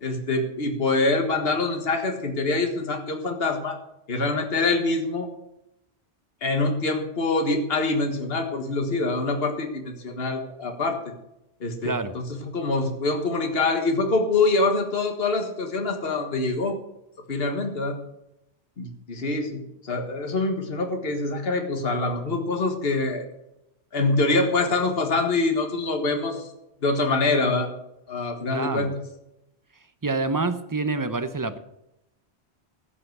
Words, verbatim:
este, y poder mandar los mensajes que en teoría ellos pensaban que era un fantasma y realmente era el mismo en un tiempo adimensional, por decirlo así, una parte dimensional aparte. Este, claro. Entonces fue como pudieron comunicar y fue como pudo llevarse todo, toda la situación hasta donde llegó finalmente, ¿verdad? Y sí, sí, o sea, eso me impresionó porque dices, ah, caray, pues a lo mejor cosas que en teoría puede estarnos pasando y nosotros lo vemos de otra manera, ¿verdad? A final claro. de cuentas. Y además tiene, me parece, la